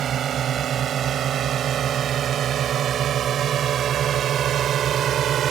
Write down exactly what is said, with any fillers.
(no speech)